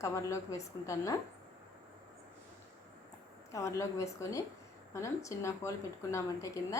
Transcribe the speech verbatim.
కవర్లోకి వేసుకుంటాను. కవర్లోకి వేసుకొని మనం చిన్న హోల్ పెట్టుకున్నామంటే కింద